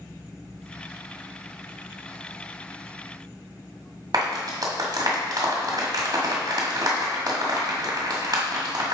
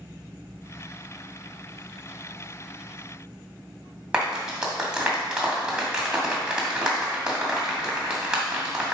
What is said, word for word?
(no speech)